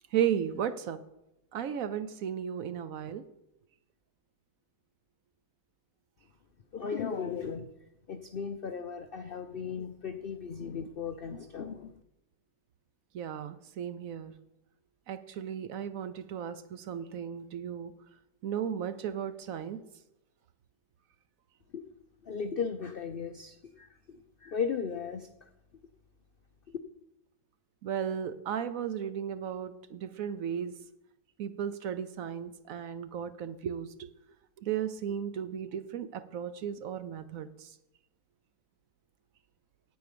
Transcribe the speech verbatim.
Hey, what's up? I haven't seen you in a while. I know it's been forever. I have been pretty busy with work and stuff. Yeah, same here. Actually, I wanted to ask you something. Do you know much about science? A little bit, I guess. Why do you ask? Well, I was reading about different ways people study science and got confused. There seem to be different approaches or methods.